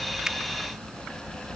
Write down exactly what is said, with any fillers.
(no speech)